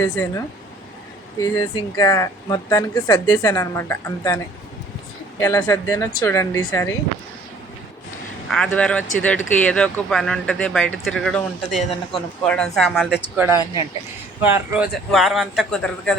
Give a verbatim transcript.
చేసాను తీసేసి ఇంకా మొత్తానికి సర్దేశాను అనమాట అంతానే. ఎలా సర్దానో చూడండి ఈసారి. ఆదివారం వచ్చేటోటికి ఏదో ఒక పని ఉంటుంది, బయట తిరగడం ఉంటుంది, ఏదన్నా కొనుక్కోవడం, సామాన్లు తెచ్చుకోవడం అన్నీ ఉంటాయి. వారం రోజు వారం అంతా కుదరదు కదా.